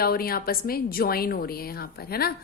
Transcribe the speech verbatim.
और ये आपस में ज्वाइन हो रही है यहाँ पर, है ना।